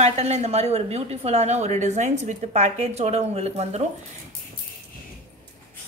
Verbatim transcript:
பேட்டர்ன்ல இந்த மாதிரி ஒரு பியூட்டிஃபுல்லான ஒரு டிசைன்ஸ் வித் பேக்கேஜோட உங்களுக்கு வந்துரும்.